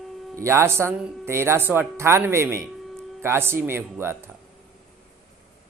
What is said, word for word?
यह सन तेरह सौ अट्ठानवे में काशी में हुआ था।